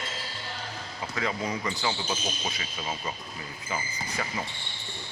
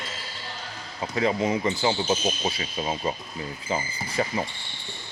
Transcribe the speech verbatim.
Après les rebonds longs comme ça, on peut pas trop reprocher, ça va encore. Mais putain, cercle non.